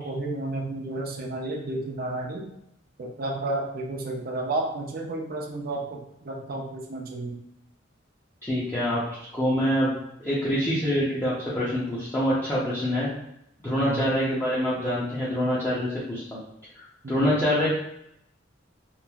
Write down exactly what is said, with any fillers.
वो भी मैंने जो है सेनाई लेकिन नारायणी तो आपका बिल्कुल सही उत्तर है। अब आप मुझे कोई प्रश्न जो आपको लगता हो पूछना चाहिए। ठीक है, आपको मैं एक ऋषि से रिलेटेड आपसे प्रश्न पूछता हूँ। अच्छा प्रश्न है। द्रोणाचार्य के बारे में आप जानते हैं, द्रोणाचार्य से पूछता हूँ। द्रोणाचार्य